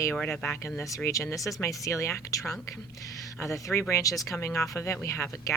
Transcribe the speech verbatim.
aorta back in this region. This is my celiac trunk. Uh, the three branches coming off of it, we have a